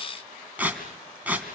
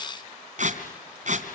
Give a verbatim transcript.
(no speech)